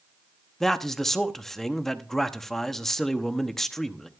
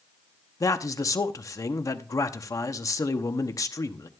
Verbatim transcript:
That is the sort of thing that gratifies a silly woman extremely.